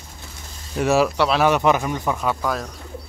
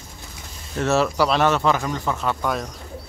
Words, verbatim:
إذا طبعا هذا فرخ من الفرخات طاير.